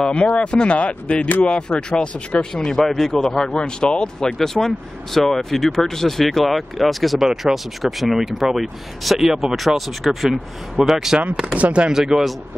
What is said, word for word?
Uh, more often than not, they do offer a trial subscription when you buy a vehicle with the hardware installed, like this one. So if you do purchase this vehicle, ask us about a trial subscription and we can probably set you up with a trial subscription with X M. Sometimes they go as